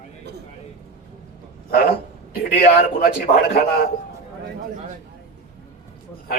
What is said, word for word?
TDR कुणाची भाड खाणार?